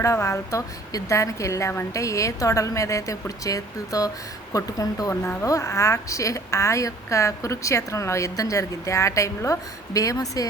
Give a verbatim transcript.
కూడా వాళ్ళతో యుద్ధానికి వెళ్ళామంటే ఏ తోడల మీద అయితే ఇప్పుడు చేతులతో కొట్టుకుంటూ ఉన్నావో ఆ క్షే ఆ యొక్క కురుక్షేత్రంలో యుద్ధం జరిగింది. ఆ టైంలో భీమసే